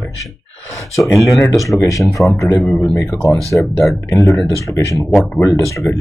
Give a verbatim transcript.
direction. So in linear dislocation, from today we will make a concept that in linear dislocation, what will dislocate?